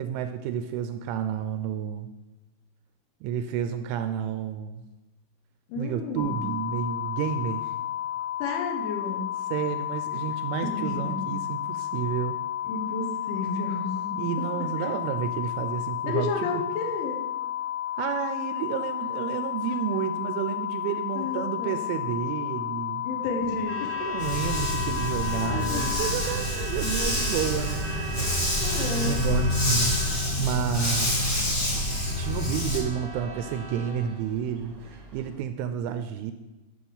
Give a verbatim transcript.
Teve uma época que ele fez um canal no... Ele fez um canal no hum. YouTube, meio gamer. Sério? Sério, mas, gente, mais tiozão que isso, impossível. Impossível. E, nossa, dava pra ver que ele fazia assim por Ele jogava tipo... o quê? Ah, ele, eu, lembro, eu, eu não vi muito, mas eu lembro de ver ele montando o P C dele. Entendi. Eu não lembro o que ele jogava. Ele jogava muito boa, né? É. Mas tinha um vídeo dele montando o P C gamer dele, e ele tentando usar gíria.